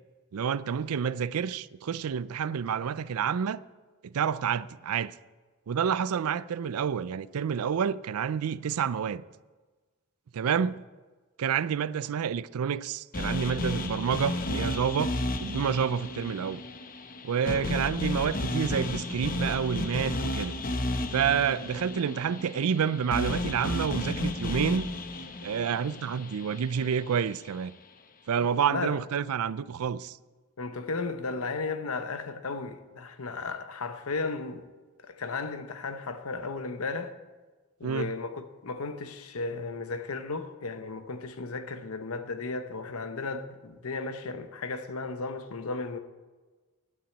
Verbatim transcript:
لو انت ممكن ما تذاكرش وتخش الامتحان بالمعلوماتك العامه تعرف تعدي عادي. وده اللي حصل معايا الترم الاول. يعني الترم الاول كان عندي تسع مواد، تمام؟ كان عندي ماده اسمها الكترونكس، كان عندي ماده البرمجه اللي هي جافا، بما جافا في الترم الاول، وكان عندي مواد كتير زي الديسكريت بقى والماث وكده. فدخلت الامتحان تقريبا بمعلوماتي العامه ومذاكره يومين، آه عرفت اعدي واجيب جي بي اي كويس كمان. فالموضوع عندنا لا مختلف عن عندكم خالص. انتوا كده متدلعين يا ابني على الاخر قوي. احنا حرفيا كان عندي امتحان حرفيا اول امبارح، امم وما كنت ما كنتش آه، مذاكر له، يعني ما كنتش مذاكر للمادة ديت. واحنا عندنا الدنيا ماشية حاجة اسمها نظام اسمه نظام